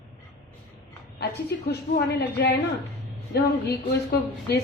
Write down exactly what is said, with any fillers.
अच्छी सी खुशबू आने लग जाए ना, जब हम घी को इसको